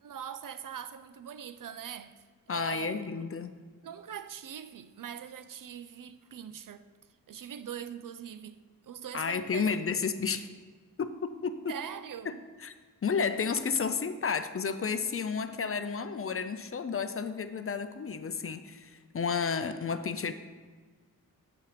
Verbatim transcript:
Nossa, essa raça é muito bonita, né? Ai, é linda. Nunca tive, mas eu já tive pincher. Eu tive dois, inclusive. Os dois Ai, foram eu tenho medo presentes. desses bichos. Sério? Mulher, tem uns que são simpáticos. Eu conheci uma que ela era um amor, era um xodó e só vivia grudada comigo, assim. Uma, uma pincher